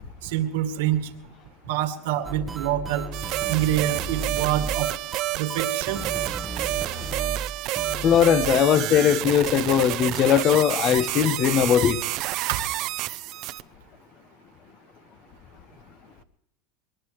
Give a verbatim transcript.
simple French pasta with local ingredients. It was of perfection. Florence, I was there a few years ago. The gelato, I still dream about it.